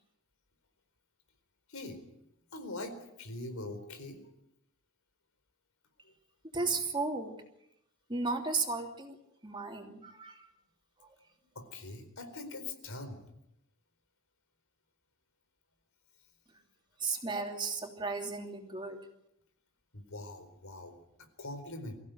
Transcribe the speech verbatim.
Hey, I like the flavor, okay? This food, not a salty mind. Okay, I think it's done. Smells surprisingly good. Wow, wow, a compliment.